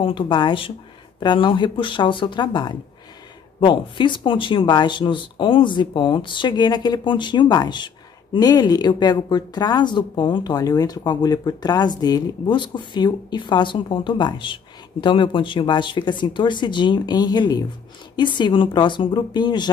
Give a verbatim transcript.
ponto baixo para não repuxar o seu trabalho. Bom, fiz pontinho baixo nos onze pontos, cheguei naquele pontinho baixo. Nele, eu pego por trás do ponto, olha, eu entro com a agulha por trás dele, busco o fio e faço um ponto baixo. Então, meu pontinho baixo fica assim, torcidinho em relevo. E sigo no próximo grupinho, já